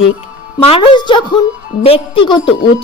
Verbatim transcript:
মানুষ যখন ব্যক্তিগত